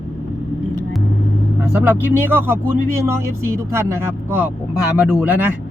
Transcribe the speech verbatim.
สำหรับคลิปนี้ก็ขอบคุณพี่ๆน้อง เอฟ ซี ทุกท่านนะครับก็ผมพามาดูแล้วนะ